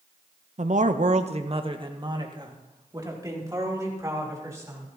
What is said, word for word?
A more worldly mother than Monica would have been thoroughly proud of her son.